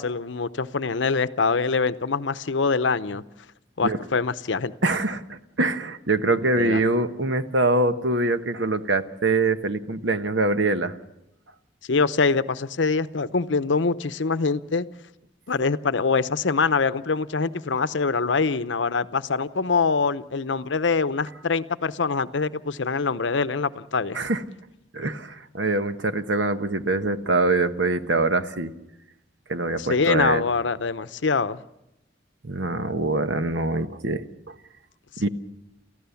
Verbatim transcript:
muchos ponían el estado en el evento más masivo del año. O es Yo, que fue demasiada gente. yo creo que vi Era- un un estado tuyo que colocaste feliz cumpleaños, Gabriela. Sí, o sea, y de paso ese día estaba cumpliendo muchísima gente. Pare- pare- o esa semana había cumplido mucha gente y fueron a celebrarlo ahí. Y ahora pasaron como el nombre de unas treinta personas antes de que pusieran el nombre de él en la pantalla. Me dio mucha risa cuando pusiste ese estado y después dijiste ahora sí, que lo había puesto Sí, a no, él. ahora demasiado. No, ahora no, ¿y qué? Sí. Y